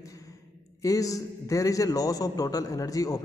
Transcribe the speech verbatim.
is there is a loss of total energy of